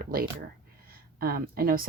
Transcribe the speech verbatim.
later. Um, I know